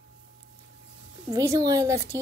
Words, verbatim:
reason why I left